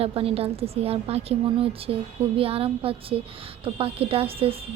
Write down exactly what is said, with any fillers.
পানি ডালতেছি আর পাখি মনে হচ্ছে খুবই আরাম পাচ্ছে। তো পাখিটা আস্তে আস্তে